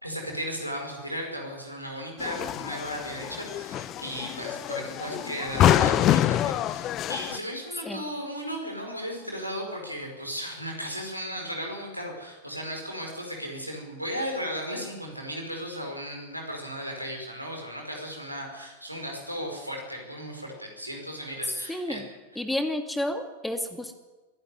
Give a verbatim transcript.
Esta que tienes la vamos a tirar y te vamos a hacer una bonita a la derecha. Y por ejemplo, que se me hizo un método muy noble, ¿no? Muy desestresado porque pues una casa es un regalo muy caro. O sea, no es como estos de que dicen voy a regalarle cincuenta mil pesos a una persona de la calle. O sea, no, o sea, una casa es, una, es un gasto fuerte, muy muy fuerte, cientos de miles. Sí, y bien hecho es justo